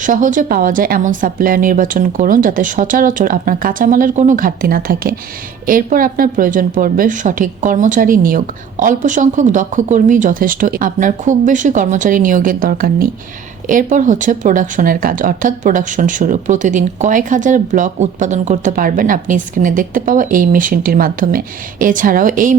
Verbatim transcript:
সহজে পাওয়া যায় এমন সাপ্লায়ার নির্বাচন করুন যাতে সচরাচর আপনার কাঁচামালের কোনো ঘাটতি না থাকে। এরপর আপনার প্রয়োজন পড়বে সঠিক কর্মচারী নিয়োগ। অল্প সংখ্যক দক্ষ কর্মী যথেষ্ট, আপনার খুব বেশি কর্মচারী নিয়োগের দরকার নেই। এরপর হচ্ছে প্রোডাকশনের কাজ, অর্থাৎ প্রোডাকশন শুরু। প্রতিদিন কয়েক হাজার ব্লক উৎপাদন করতে পারবেন আপনি স্ক্রিনে দেখতে পাওয়া এই মেশিনটির মাধ্যমে। এছাড়াও এই